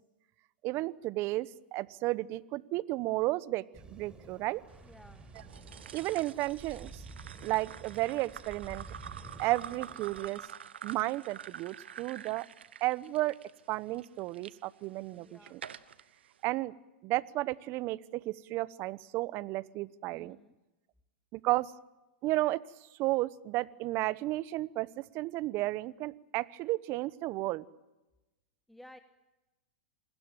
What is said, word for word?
Even today's absurdity could be tomorrow's break- breakthrough, right? Yeah. Even inventions like a very experiment, every curious mind contributes to the ever expanding stories of human Yeah. innovation. And that's what actually makes the history of science so endlessly inspiring. Hmm. Because, you know, it shows that imagination, persistence, and daring can actually change the world. Yeah.